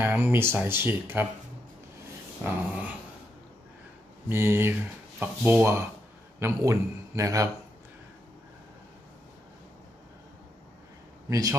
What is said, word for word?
น้ำมีสายฉีดครับมีฝักบัวน้ำอุ่นนะครับมีช่อง